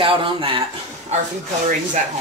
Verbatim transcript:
out on that. Our food colorings at home.